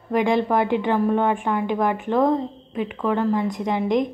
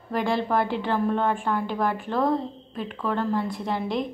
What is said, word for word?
వెడల్పాటి డ్రమ్ములు అట్లాంటి వాటిలో పెట్టుకోవడం మంచిదండి.